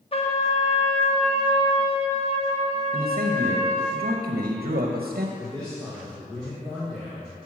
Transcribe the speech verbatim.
In the same year, the Joint Committee drew up a standard. This time, we had gone down